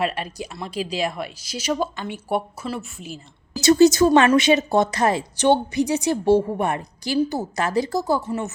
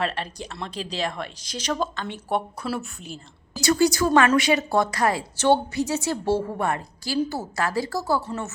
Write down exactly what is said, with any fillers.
আর কি আমাকে দেয়া হয়, সেসবও আমি কখনো ভুলি না। কিছু কিছু মানুষের কথায় চোখ ভিজেছে বহুবার, কিন্তু তাদেরকেও কখনো